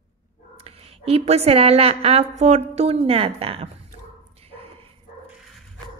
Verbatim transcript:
Y pues será la afortunada.